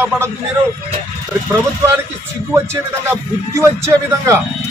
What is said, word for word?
పడద్దు. మీరు ప్రభుత్వానికి సిగ్గు వచ్చే విధంగా, బుద్ధి వచ్చే విధంగా